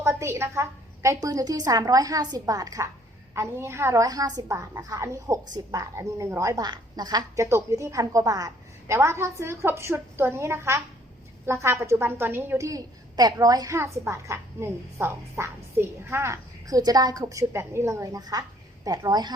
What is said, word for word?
ปกตินะคะไกปืนอยู่ที่สามร้อยห้าสิบบาทค่ะอันนี้ห้าร้อยห้าสิบบาทนะคะอันนี้หกสิบบาทอันนี้หนึ่งร้อยบาทนะคะจะตกอยู่ที่พันกว่าบาทแต่ว่าถ้าซื้อครบชุดตัวนี้นะคะราคาปัจจุบันตัวนี้อยู่ที่แปดร้อยห้าสิบบาทค่ะหนึ่ง สอง สาม สี่ ห้าคือจะได้ครบชุดแบบนี้เลยนะคะแปดร้อยห้า